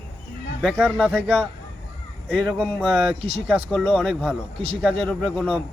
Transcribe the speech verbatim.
বেকার না থাকা এইরকম কৃষি কাজ করলেও অনেক ভালো। কৃষিকাজের উপরে কোনো